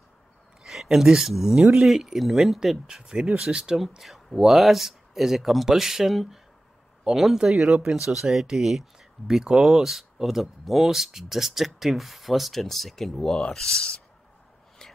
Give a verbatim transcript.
And this newly invented value system was as a compulsion on the European society because of the most destructive First and Second Wars.